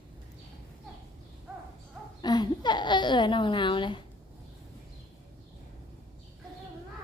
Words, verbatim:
อ่ะเออเออน้องหนาวเลย